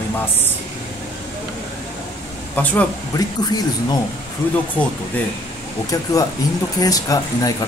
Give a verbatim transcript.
います。場所はブリックフィールズのフードコートで、お客はインド系しかいないから